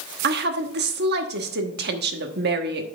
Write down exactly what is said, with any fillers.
I haven't the slightest intention of marrying